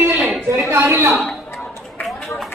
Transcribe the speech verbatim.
ശരിക്കും അറിയില്ല.